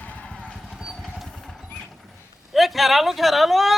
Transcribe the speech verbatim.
એ Kheralu Kheralu